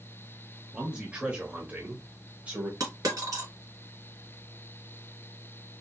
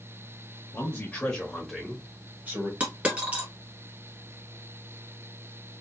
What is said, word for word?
clumsy treasure hunting, so